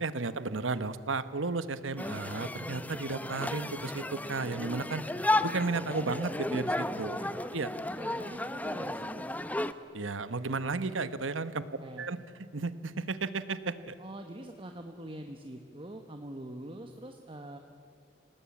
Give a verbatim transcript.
Eh, ternyata beneran dong, setelah aku lulus SMA, ternyata didaftarin tuh ke situ, Kak, yang di mana kan bukan minat aku banget gitu ya di situ. Iya, iya, mau gimana lagi, Kak, gitu ya kan kan Oh. Oh, jadi setelah kamu kuliah di situ, kamu lulus, terus, eee